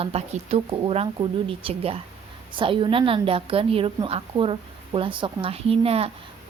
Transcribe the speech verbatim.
Tah kitu ku urang kudu dicegah. Saeuna nandakeun hirup nu akur, ulah sok ngahina,